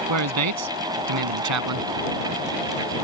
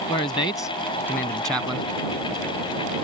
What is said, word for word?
Where is Bates? Demanded the chaplain.